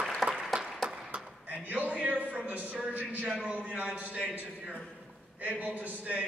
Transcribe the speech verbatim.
And you'll hear from the Surgeon General of the United States if you're able to stay